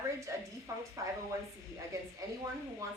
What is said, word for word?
leverage a defunct five oh one c against anyone who wants